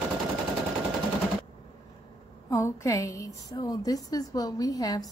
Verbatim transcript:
Okay, so this is what we have